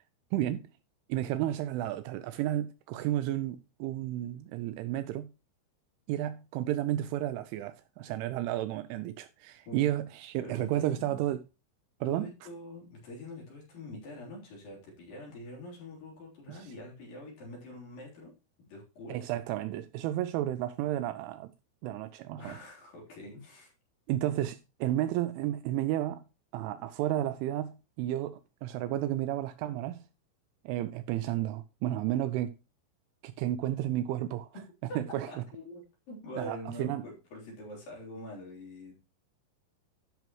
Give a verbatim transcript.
Muy bien. Y me dijeron, no, es acá al lado, tal. Al final cogimos un, un- el, el metro y era completamente fuera de la ciudad. O sea, no era al lado como me han dicho. Y yo, What? y recuerdo que estaba todo... el- Todo ¿Perdón? esto, me está diciendo que todo esto en mitad de la noche, o sea, te pillaron, te dijeron, no, somos un grupo cultural y has pillado y te has metido en un metro de oscuro. Exactamente. Eso fue sobre las nueve de la, de la noche, más o menos. Ok. Entonces, el metro em- me lleva a- afuera de la ciudad y yo, o sea, recuerdo que miraba las cámaras eh, eh, pensando, bueno, a menos que, que, que encuentre mi cuerpo. Después, Vale, al no, final, por, por si te pasa algo malo y